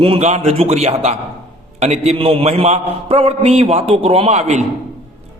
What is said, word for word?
ગુણગાન રજૂ કર્યા હતા અને તેમનો મહિમા પ્રવર્તની વાતો કરવામાં આવેલ.